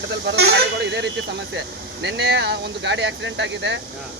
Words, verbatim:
ಬರೋ ಗಾಡಿಗಳು ಇದೇ ರೀತಿ ಸಮಸ್ಯೆ. ನಿನ್ನೆ ಒಂದು ಗಾಡಿ ಆಕ್ಸಿಡೆಂಟ್ ಆಗಿದೆ,